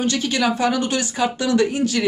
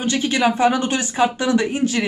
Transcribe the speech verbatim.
Önceki gelen Fernando Torres kartlarını da inceleyelim.